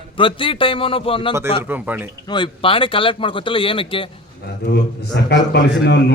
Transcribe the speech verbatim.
ಪ್ರತಿ ಟೈಮ್ ಪಾಣಿ ಕಲೆಕ್ಟ್ ಮಾಡ್ಕೊತಿಲ್ಲ ಏನಕ್ಕೆ?